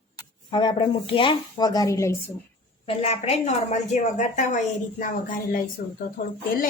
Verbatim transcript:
હવે આપણે મુઠિયા વઘારી લઈશું. પહેલાં આપણે નોર્મલ જે વઘારતા હોય એ રીતના વઘારી લઈશું. તો થોડુંક તેલ લઈ